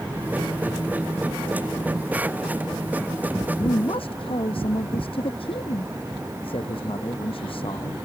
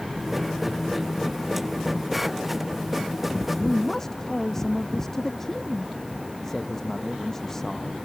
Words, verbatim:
"We must carry some of this to the king," said his mother when she saw it.